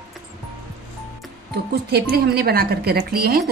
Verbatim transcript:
तो कुछ थेपले हमने बना करके रख लिए हैं।